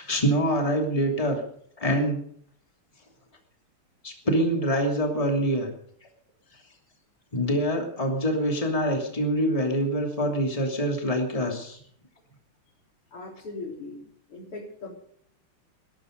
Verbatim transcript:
Snow arrives later and spring dries up earlier. Their observations are extremely valuable for researchers like us. Absolutely. In fact, com-